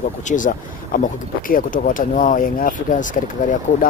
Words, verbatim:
kwa kucheza ama kukipokea kutoka watani wao Young Africans katika Kariakoo.